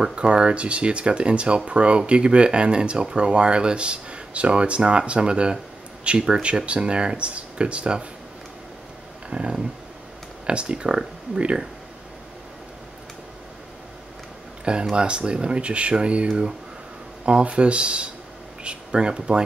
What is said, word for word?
cards. You see it's got the Intel Pro Gigabit and the Intel Pro Wireless, so it's not some of the cheaper chips in there. It's good stuff. And S D card reader. And lastly, let me just show you Office. Just bring up a blank